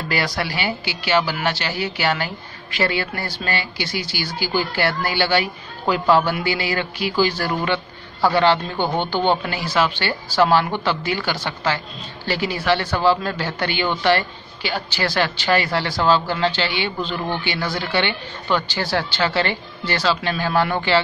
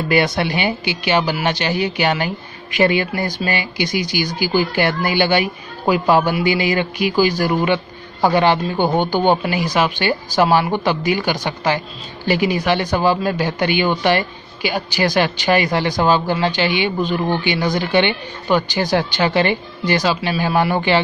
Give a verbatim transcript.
बेअसल हैं कि क्या बनना चाहिए क्या नहीं। शरीयत ने इसमें किसी चीज़ की कोई कैद नहीं लगाई, कोई पाबंदी नहीं रखी, कोई ज़रूरत अगर आदमी को हो तो वो अपने हिसाब से सामान को तब्दील कर सकता है। लेकिन इसाले सवाब में बेहतर ये होता है कि अच्छे से अच्छा इसाले सवाब करना चाहिए। बुज़ुर्गों की नज़र करे तो अच्छे से अच्छा करे, जैसा अपने मेहमानों के आगे